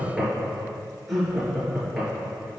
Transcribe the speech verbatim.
(no speech)